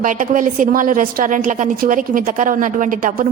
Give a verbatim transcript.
బయటకు వెళ్లి సినిమాలు రెస్టారెంట్ల కానీ చివరికి మీ దగ్గర ఉన్నటువంటి డబ్బును